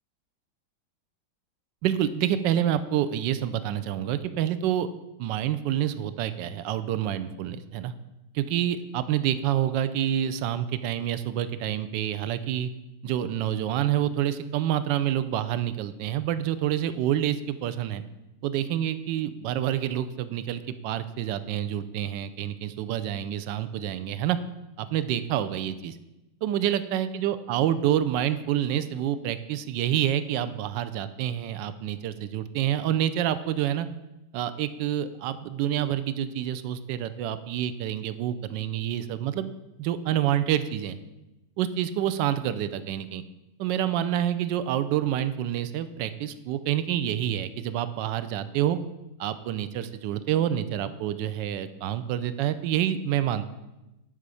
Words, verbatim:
बिल्कुल, देखिए पहले मैं आपको ये सब बताना चाहूँगा कि पहले तो माइंडफुलनेस होता क्या है? आउटडोर माइंडफुलनेस, है ना? क्योंकि आपने देखा होगा कि शाम के टाइम या सुबह के टाइम पे हालाँकि जो नौजवान हैं, वो थोड़े-से कम मात्रा में लोग बाहर निकलते हैं, बट जो थोड़े-से ओल्ड एज के पर्सन हैं, वो देखेंगे कि भर-भर के लोग सब निकल के पार्क से जाते हैं, जुड़ते हैं, कहीं न कहीं सुबह जाएँगे, शाम को जाएँगे, है ना? आपने देखा होगा ये चीज़। तो मुझे लगता है कि जो आउटडोर माइंडफुलनेस वो प्रैक्टिस यही है कि आप बाहर जाते हैं, आप नेचर से जुड़ते हैं और नेचर आपको जो है ना अ, एक आप दुनिया भर की जो चीज़ें सोचते रहते हो, आप ये करेंगे, वो करेंगे, ये सब मतलब जो अनवांटेड चीज़ें हैं, उस चीज़ को वो शांत कर देता है कहीं न कहीं। तो मेरा मानना है कि जो आउटडोर माइंडफुलनेस है प्रैक्टिस वो कहीं न कहीं यही है कि जब आप बाहर जाते हो, आप नेचर से जुड़ते हो, नेचर आपको जो है काम कर देता है, तो यही मैं मानता हूँ।